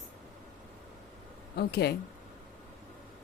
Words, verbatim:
Okay.